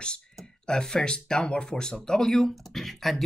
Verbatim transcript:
uh, first downward force of W, and